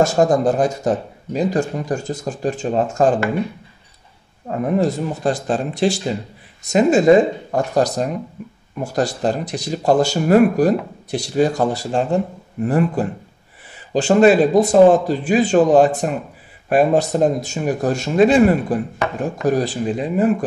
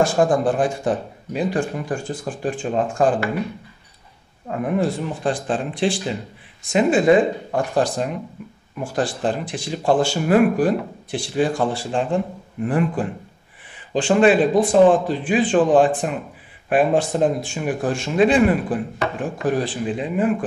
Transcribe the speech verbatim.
Башка адамдарга айтыптыр. Мен төрт миң төрт жүз кырк төрт жыл аткардым. Анан өзүм муктаждыктарымды чечтим. Сен деле аткарсаң, муктаждыктарың чечилип калышы мүмкүн, чечилбей калышы дагы мүмкүн. Ошондой эле бул сабатты жүз жолу айтсаң, Пайгамбар саллаллаху алейхи ва саллямдын түшүнгө көрүшүң деле мүмкүн, бирок көрбөшүң деле мүмкүн.